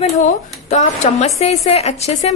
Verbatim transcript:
हो तो आप चम्मच से इसे अच्छे से